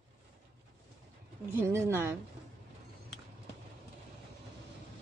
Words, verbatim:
Я не знаю.